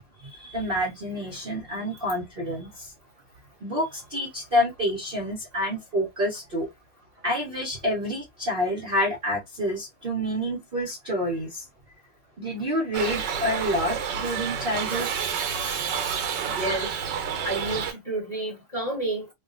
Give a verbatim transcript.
imagination, and confidence. Books teach them patience and focus too. I wish every child had access to meaningful stories. Did you read a lot during childhood? Yes, I used to read comics